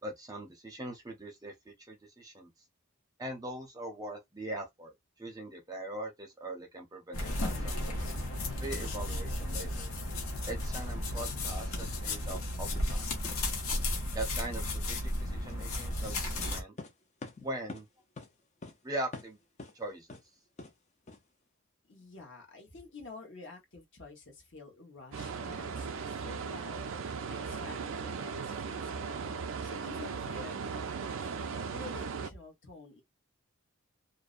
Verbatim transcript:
but some decisions reduce their future decisions. And those are worth the effort. Choosing the priorities early can prevent catastrophic re-evaluation later. It's an important process pays off over time. That kind of strategic decision making helps prevent when reactive choices. Yeah, I think, you know, reactive choices feel rushed because emotional tone